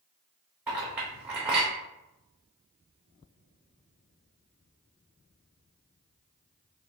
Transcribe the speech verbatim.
(no speech)